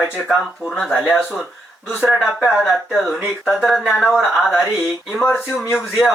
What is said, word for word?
चे काम पूर्ण झाले असून दुसऱ्या टप्प्यात अत्याधुनिक तंत्रज्ञानावर आधारित इमर्सिव्ह म्युझियम